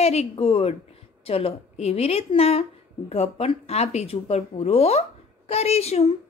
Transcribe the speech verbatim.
Very good. ચલો એવી રીતના ઘ પણ આ પેજ ઉપર પૂરો કરીશું.